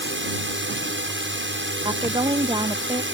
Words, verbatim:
After going down a fair